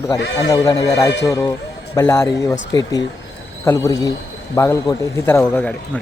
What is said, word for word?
ಗಾಡಿ ಅಂದರೆ ಉದಾಹರಣೆಗೆ ರಾಯಚೂರು, ಬಳ್ಳಾರಿ, ಹೊಸಪೇಟೆ, ಕಲಬುರಗಿ, ಬಾಗಲಕೋಟೆ ಈ ಥರ ಹೋಗೋ ಗಾಡಿ ನೋಡಿ.